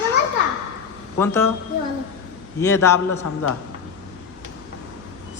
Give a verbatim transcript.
कोणतं? हे दाबलं समजा